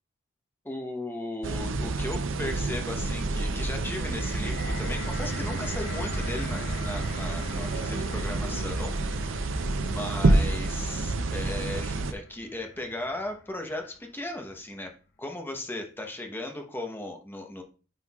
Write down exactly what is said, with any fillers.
O, o que eu percebo, assim, que, que já tive nesse livro também, confesso que nunca saí muito dele na, na, na, na matéria de programação, mas é, é que é pegar projetos pequenos, assim, né? Como você está chegando como no, no-